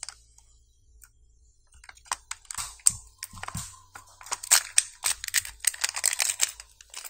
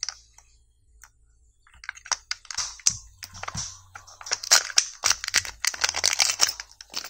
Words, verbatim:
(no speech)